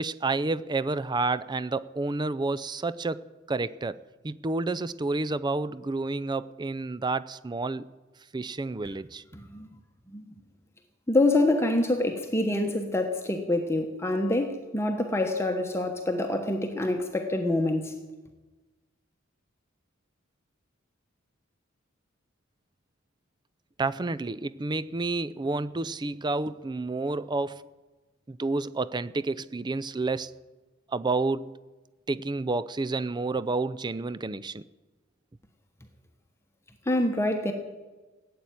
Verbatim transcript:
I have ever had, and the owner was such a character. He told us stories about growing up in that small fishing village. Those are the kinds of experiences that stick with you, aren't they? Not the five star resorts, but the authentic, unexpected moments. Definitely, it make me want to seek out more of those authentic experience, less about ticking boxes and more about genuine connection. I'm right there.